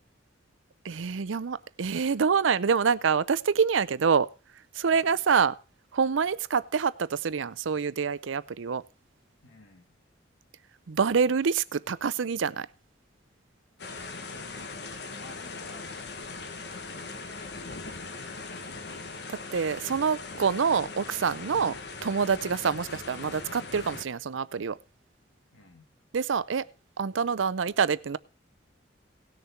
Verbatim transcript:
えー、山、えー、どうなんやろ。でもなんか私的にやけど、それがさ、ほんまに使ってはったとするやん、そういう出会い系アプリを。バレるリスク高すぎじゃない？だってその子の奥さんの友達がさ、もしかしたらまだ使ってるかもしれんやん、そのアプリを。でさ、え、あんたの旦那いたでってな、